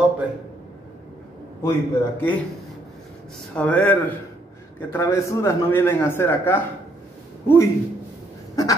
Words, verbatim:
Uy, pero aquí, saber qué travesuras no vienen a hacer acá. Uy.